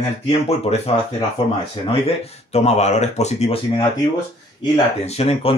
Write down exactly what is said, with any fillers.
en el tiempo y por eso hace la forma de senoide, toma valores positivos y negativos y la tensión en contra